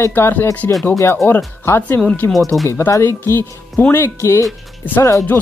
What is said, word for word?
एक कार से एक्सीडेंट हो गया और हादसे में उनकी मौत हो गई। बता दें कि पुणे के सर जो